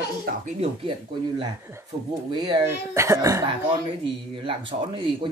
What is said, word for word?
cũng tạo cái điều kiện coi như là phục vụ với uh, bà con ấy thì làng xóm ấy thì coi